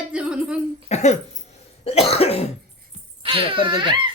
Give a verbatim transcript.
म्हणून परत